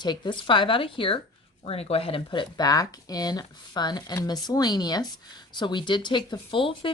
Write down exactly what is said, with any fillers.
take this five out of here. We're going to go ahead and put it back in Fun and Miscellaneous. So we did take the full fifty